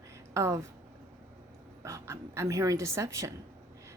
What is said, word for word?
of, oh, I'm, I'm hearing deception.